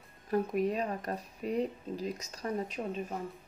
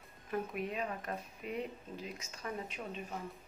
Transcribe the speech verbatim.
une cuillère à café d'extra nature de vin.